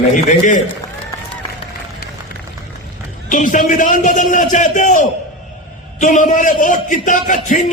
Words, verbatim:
नहीं देंगे। तुम संविधान बदलना चाहते हो, तुम हमारे वोट की ताकत छीन